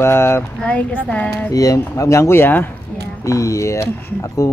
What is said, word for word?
Baik Ustaz. Iya, maaf ganggu ya. Iya. Iya. Aku